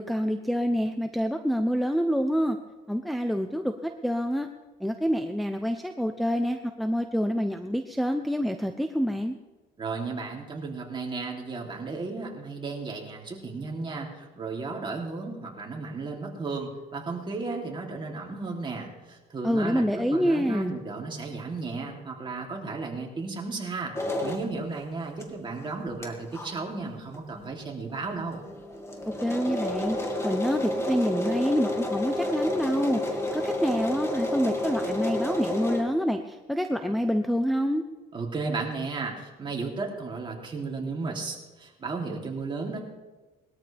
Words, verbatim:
Còn đi chơi nè, mà trời bất ngờ mưa lớn lắm luôn á, không có ai lường trước được hết trơn á. Bạn có cái mẹo nào là quan sát bầu trời nè, hoặc là môi trường để mà nhận biết sớm cái dấu hiệu thời tiết không bạn? Rồi nha bạn, trong trường hợp này nè, thì giờ bạn để ý á, mây đen dày đặc xuất hiện nhanh nha, rồi gió đổi hướng hoặc là nó mạnh lên bất thường và không khí á, thì nó trở nên ẩm hơn nè. Thường Ừ, để á, mình là để trước ý mưa lớn á, nha. nhiệt độ nó sẽ giảm nhẹ hoặc là có thể là nghe tiếng sấm xa. Những dấu hiệu này nha, giúp cho bạn đoán được là thời tiết xấu nha, mà không có cần phải xem dự báo đâu. Ok luôn nha bạn. Mình á thì cũng hay nhìn mây nhưng mà cũng không có chắc lắm đâu. Có cách nào á có thể phân biệt cái loại mây báo hiệu mưa lớn á bạn, với các loại mây bình thường không? Ok bạn nè, mây vũ tích còn gọi là cumulonimbus, báo hiệu cho mưa lớn đó.